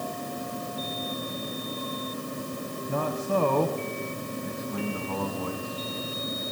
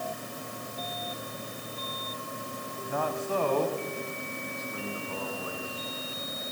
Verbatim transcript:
Not so.